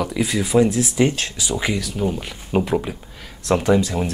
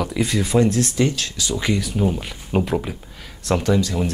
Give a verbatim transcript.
But if you find this stage, it's okay, it's normal, no problem. Sometimes when